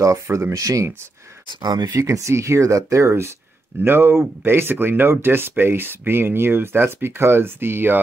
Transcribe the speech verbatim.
stuff for the machines. Um, if you can see here that there's no, basically no disk space being used, that's because the uh,